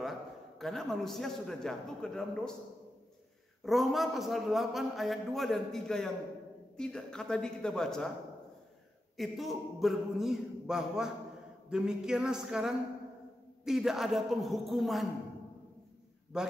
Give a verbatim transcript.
Karena manusia sudah jatuh ke dalam dosa. Roma pasal delapan ayat dua dan tiga yang tidak tadi kita baca, itu berbunyi bahwa demikianlah sekarang tidak ada penghukuman bagi